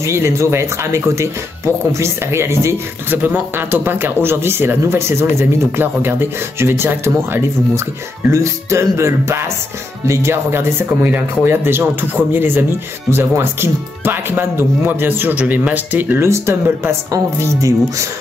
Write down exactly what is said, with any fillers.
Lenzo va être à mes côtés pour qu'on puisse réaliser tout simplement un top un, car aujourd'hui c'est la nouvelle saison les amis. Donc là regardez, je vais directement aller vous montrer le Stumble Pass. Les gars, regardez ça comment il est incroyable. Déjà en tout premier les amis, nous avons un skin Pac-Man. Donc moi bien sûr je vais m'acheter le Stumble Pass en vidéo.